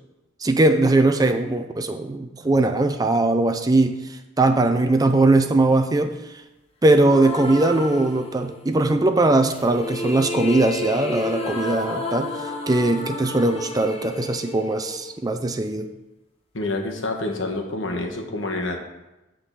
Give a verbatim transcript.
Sí que, yo no sé, un, eso, un jugo de naranja o algo así, tal, para no irme tampoco en el estómago vacío, pero de comida no, no tal. Y por ejemplo, para, las, para lo que son las comidas ya, la, la comida tal, ¿qué, qué te suele gustar o qué haces así como más, más de seguido? Mira que estaba pensando como en eso, como en el